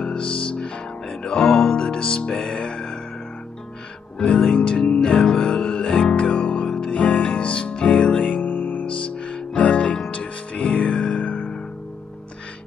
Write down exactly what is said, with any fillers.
and all the despair, willing to never let go of these feelings, nothing to fear.